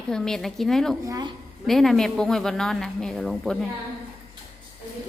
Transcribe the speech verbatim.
เครื่องเม็ดนะกินไหมลูกเด้นะแม่ปรุงไว้บนนอนนะแม่ก็ลงปนไว้